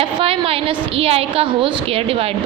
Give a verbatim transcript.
F I minus ई आई का whole square divide